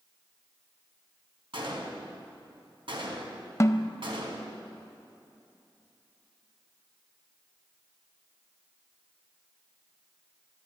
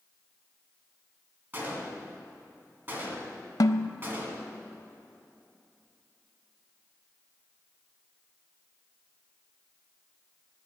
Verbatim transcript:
(no speech)